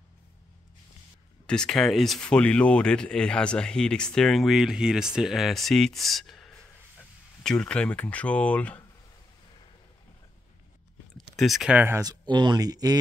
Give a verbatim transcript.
This car is fully loaded. It has a heated steering wheel, heated st uh, seats, dual climate control. This car has only eight